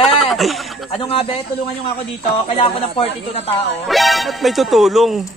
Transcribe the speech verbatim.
Eh, ano nga be, tulungan nyo nga ako dito. Kailangan ko ng forty-two na tao. At may tutulong.